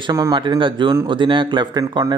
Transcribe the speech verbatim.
সময় মাটিরাঙ্গা জুন অধিনায়ক lieutenant colonel